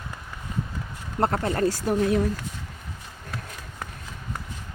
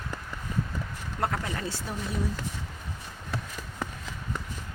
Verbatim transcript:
Makapal ang isda ngayon.